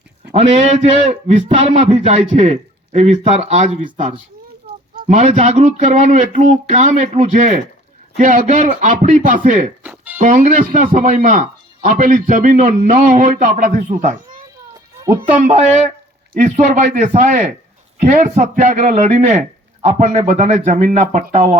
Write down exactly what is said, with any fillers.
અને એ જે વિસ્તારમાંથી જાય છે એ વિસ્તાર આ જ વિસ્તાર છે. મારે જાગૃત કરવાનું એટલું કામ એટલું છે કે અગર આપણી પાસે કોંગ્રેસના સમયમાં આપેલી જમીનો ન હોય તો આપણાથી શું થાય? ઉત્તમભાઈએ, ઈશ્વરભાઈ દેસાઈએ ખેડ સત્યાગ્રહ લડીને આપણને બધાને જમીનના પટ્ટાઓ